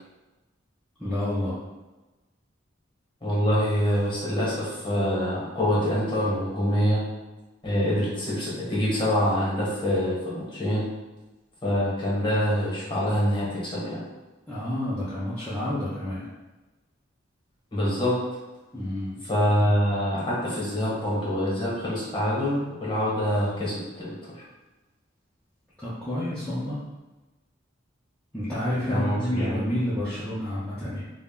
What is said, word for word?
لا والله. والله بس للأسف آه، قوة إنتر الهجومية آه، قدرت تسيب تجيب سبع أهداف في في الماتشين، فكان ده يشفع لها إن هي تكسب يعني. اه، ده كان ماتش العودة كمان. بالظبط. مم. فحتى في الذهاب برضه الذهاب خلص تعادل والعودة كسبت إنتر. طب كويس والله. انت عارف يعني كان انا ماتش مش جامد. بميل لبرشلونة عامة يعني.